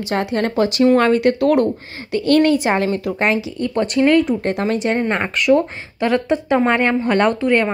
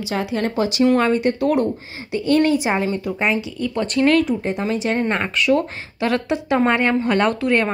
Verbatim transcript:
ચમચાથી અને પછી હું આવી રીતે તોડું તો એ નહીં ચાલે મિત્રો, કારણ કે એ પછી નહીં તૂટે. તમે જ્યારે નાખશો તરત જ તમારે આમ હલાવતું રહેવાનું.